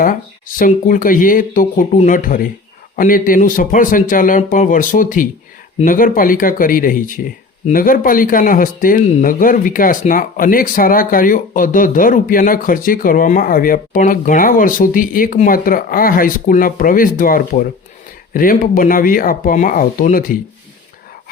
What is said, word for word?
સંકુલ કહીએ તો ખોટું ન ઠરે અને તેનું સફળ સંચાલન પણ વર્ષોથી નગરપાલિકા કરી રહી છે. નગરપાલિકાના હસ્તે નગર વિકાસના અનેક સારા કાર્યો અધધ રૂપિયાના ખર્ચે કરવામાં આવ્યા, પણ ઘણા વર્ષોથી એકમાત્ર આ હાઈસ્કૂલના પ્રવેશ દ્વાર પર રેમ્પ બનાવી આપવામાં આવતો નથી.